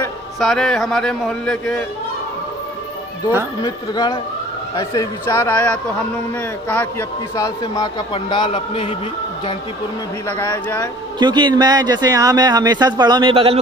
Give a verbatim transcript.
सारे हमारे मोहल्ले के दोस्त हाँ? मित्रगण ऐसे ही विचार आया तो हम लोगों ने कहा कि अब की साल से माँ का पंडाल अपने ही भी जानकीपुर में भी लगाया जाए, क्योंकि मैं जैसे यहाँ मैं हमेशा पढ़ा, मेरे बगल में